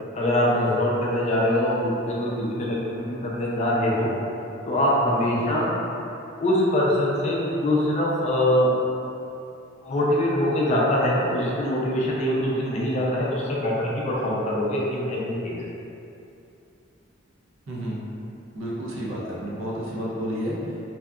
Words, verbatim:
अगर आप कहीं सफ़र करने जा रहे हो और दूसरे कोई फिज़िकल एक्टिविटी करने जा रहे हो, तो आप हमेशा उस पर्सन से जो सिर्फ़ अ, मोटिवेट होके जाता है, जिसको मोटिवेशन नहीं होती उस दिन नहीं जाता है, उससे बेटर ही परफ़ॉर्म करोगे इन एनी केस। हुँ, हुँ। बिल्कुल सही बात है, आपने बहुत अच्छी बात बोली है।